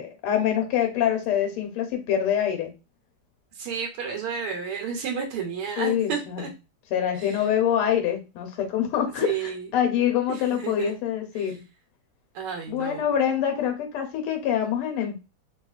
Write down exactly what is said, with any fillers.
A menos que, claro, se desinfla si pierde aire. Sí, pero eso de beber sí me tenía. Sí, o sea, será que no bebo aire, no sé cómo, Sí. allí cómo te lo pudiese decir. Ay, Bueno, no. Brenda, creo que casi que quedamos en